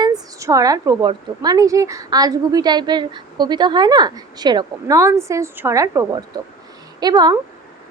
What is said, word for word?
ছড়ার প্রবর্তক, মানে যে আজগুবি টাইপের কবিতা হয় না সেরকম ননসেন্স ছড়ার প্রবর্তক। এবং